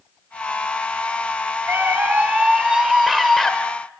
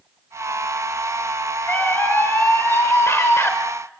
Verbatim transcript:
(no speech)